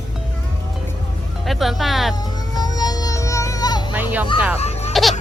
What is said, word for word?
ไปสวนสัตว์ไม่ยอมกลับ